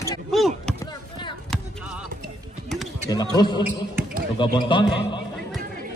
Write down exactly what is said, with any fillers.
De la Cruz, juga Bonton.